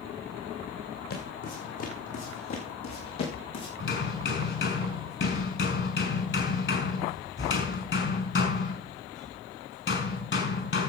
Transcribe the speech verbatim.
(no speech)